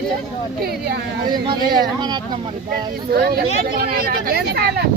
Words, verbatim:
Kirian. Mana mana nama ni?